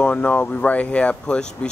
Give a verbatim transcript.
Oh no, we right here at Push. Be